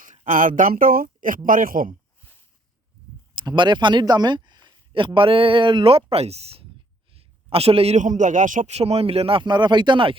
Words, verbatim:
আর দামটাও একবারে কম, একবারে পানির দামে একবারে লো প্রাইস। আসলে এরকম জায়গা সব সময় মিলে না, আপনারা পাইতা নাই।